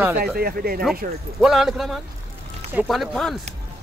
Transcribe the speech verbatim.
Size you have to do in shirt too. Hold on, look man. Look on the pants.